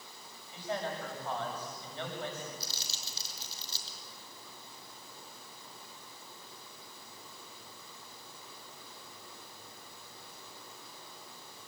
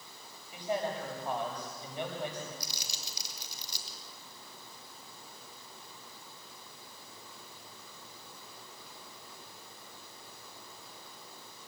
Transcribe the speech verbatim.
He said after a pause, in no coincidence,